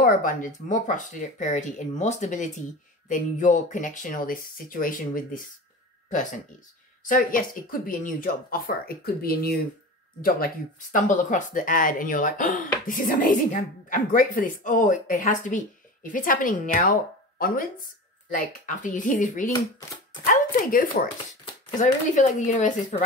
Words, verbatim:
more abundance, more prosperity, and more stability than your connection or this situation with this person is. So yes, it could be a new job offer. It could be a new job, like you stumble across the ad and you're like, oh, this is amazing. I'm, I'm great for this. Oh, it, it has to be. If it's happening now onwards, like after you see this reading, I would say go for it. Because I really feel like the universe is providing